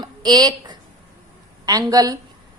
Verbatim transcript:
एक एंगल